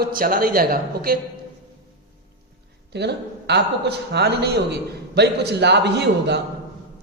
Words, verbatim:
चला नहीं जाएगा। ओके, ठीक है ना, आपको कुछ हानि नहीं होगी भाई, कुछ लाभ ही होगा।